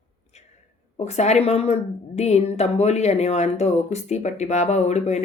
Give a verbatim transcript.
ఒకసారి మహమ్మద్దీన్ తంబోలి అనే వానితో కుస్తీ పట్టి బాబా ఓడిపోయిన